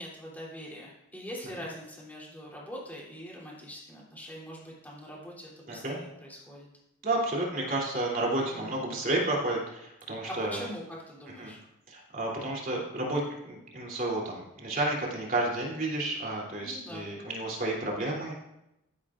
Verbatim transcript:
этого доверия? И есть ли Мгм. разница между работой и романтическими отношениями? Может быть, там на работе это Окей. быстрее происходит? Да, абсолютно. Мне кажется, на работе намного быстрее проходит, потому А что почему, как ты мгм. думаешь? А, потому что работник, м, именно своего там начальника ты не каждый день видишь, а, то Ну есть да. и у него свои проблемы.